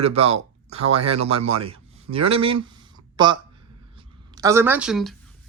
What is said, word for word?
about how I handle my money. You know what I mean? But as I mentioned,